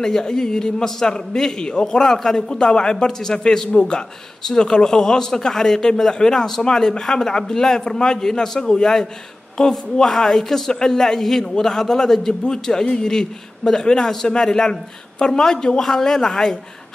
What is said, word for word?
ayuu yiri Masar Biixi oo qoraalkani ku daawacay bartiisa Facebook sidoo kale wuxuu hoosta ka xariiqay madaxweynaha Soomaaliya Maxamed Cabdullaahi Farmaajo in asagu yahay qof waxa ay ka socon laayihiin wada hadalada Djibouti ayuu yiri madaxweynaha Somaliland Farmaajo waxaan leenahay